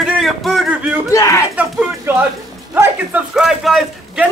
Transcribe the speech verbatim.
We're doing a food review. Yeah, it's a food god. Like and subscribe, guys. Get